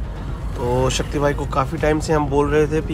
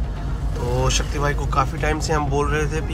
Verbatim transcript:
तो शक्ति भाई को काफ़ी टाइम से हम बोल रहे थे